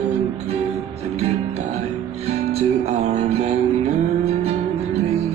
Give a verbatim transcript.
good and goodbye to our memories.